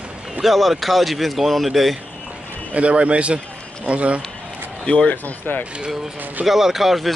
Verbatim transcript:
We got a lot of college events going on today. Ain't that right, Mason? You know what I'm saying? You already from Stack. Yeah, we got a lot of college events.